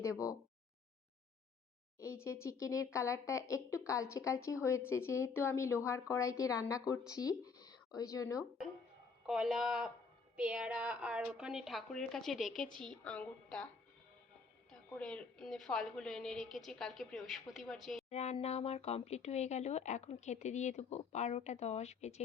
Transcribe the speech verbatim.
দেব। এই যে চিকেনের কালারটা একটু কালচে কালচে হয়েছে, যেহেতু আমি লোহার কড়াইতে রান্না করছি ওই জন্য। কলা, পেয়ারা আর ওখানে ঠাকুরের কাছে রেখেছি আঙুরটা, ঠাকুরের ফলগুলো এনে রেখেছি কালকে বৃহস্পতিবার। যে রান্না আমার কমপ্লিট হয়ে গেল, এখন খেতে দিয়ে দেবো। বারোটা দশ বেজে